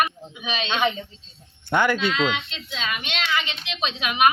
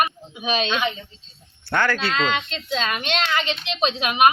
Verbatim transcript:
আরে কি কই আমি আগে থেকে কইতেছিলাম